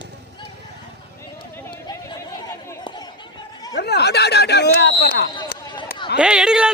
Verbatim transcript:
ஏய் எடுக்கல.